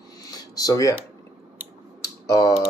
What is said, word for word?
So yeah, uh,